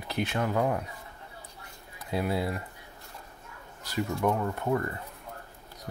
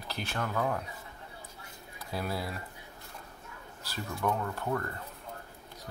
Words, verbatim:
Keyshawn Vaughn. And then Super Bowl reporter.